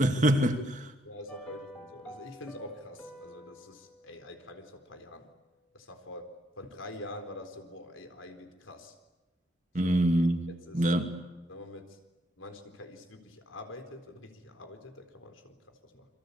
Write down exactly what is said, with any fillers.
Ja, ist auch heute schon so. Also ich finde es auch krass. Also das ist, A I kam jetzt vor ein paar Jahren. Das war vor, vor drei Jahren war das so, boah, A I wird krass. So, jetzt Mm, ist, ja. wenn man mit manchen K Is wirklich arbeitet und richtig arbeitet, da kann man schon krass was machen.